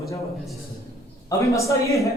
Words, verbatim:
अभी मसला ये है